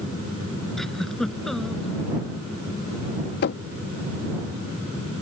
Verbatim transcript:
(no speech)